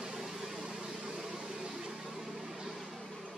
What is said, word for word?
(no speech)